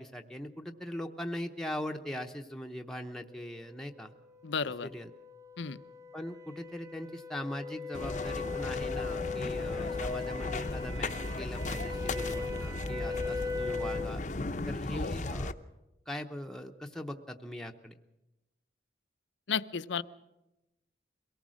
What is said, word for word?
साठी आणि कुठेतरी लोकांनाही ते आवडते असेच म्हणजे भांडणाचे नाही का अ, बरोबर. सीरियल. हं. पण कुठेतरी त्यांची सामाजिक जबाबदारी पण आहे ना, की अ, समाजामध्ये एखादा मेसेज गेला पाहिजे सीरियलमधनं, की असं-असं तुम्ही वागा. तर हे अ, काय ब कसं बघता तुम्ही याकडे? नक्कीच मला